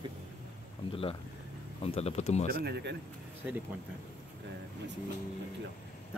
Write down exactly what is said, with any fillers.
Alhamdulillah. Alhamdulillah dapat tumas. Sekarang ngajak kan? Saya di Pontianak. Eh, masih